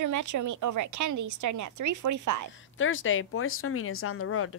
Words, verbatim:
Metro meet over at Kennedy starting at three forty-five. Thursday, boys swimming is on the road to